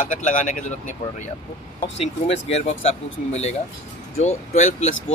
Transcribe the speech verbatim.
ताकत लगाने की जरूरत नहीं पड़ रही है आपको। सिंक्रोनस गियर बॉक्स आपको उसमें मिलेगा जो ट्वेल्व प्लस